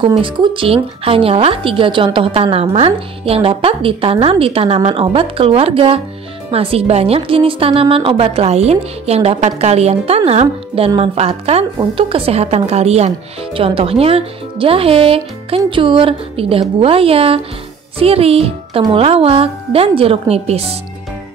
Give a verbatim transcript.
Kumis kucing hanyalah tiga contoh tanaman yang dapat ditanam di tanaman obat keluarga. Masih banyak jenis tanaman obat lain yang dapat kalian tanam dan manfaatkan untuk kesehatan kalian. Contohnya jahe, kencur, lidah buaya, sirih, temulawak, dan jeruk nipis.